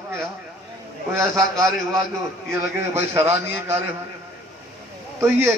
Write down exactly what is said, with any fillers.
कोई ऐसा कार्य हुआ जो ये लगे भाई सराहनीय कार्य हो, तो ये